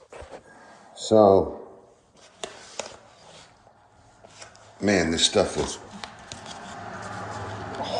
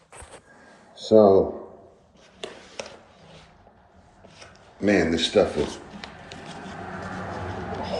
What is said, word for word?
So, man, this stuff is